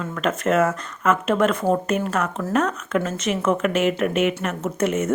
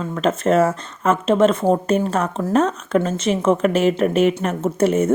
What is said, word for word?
అనమాట. October fourteen కాకుండా అక్కడ నుంచి ఇంకొక డేట్ డేట్ నాకు గుర్తులేదు.